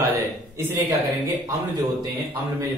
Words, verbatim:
आ जाए, इसलिए क्या करेंगे, अम्ल जो होते हैं, अम्ल में